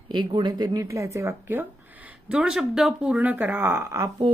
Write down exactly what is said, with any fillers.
एक गुण आहे ते नीट लिहायचे वाक्य. जोडशब्द पूर्ण करा. आपो